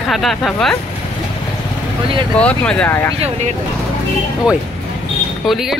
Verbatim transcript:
खाता सफर बहुत मजा आया। होली गेट